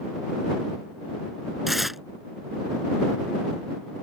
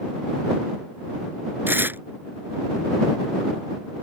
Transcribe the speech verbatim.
(no speech)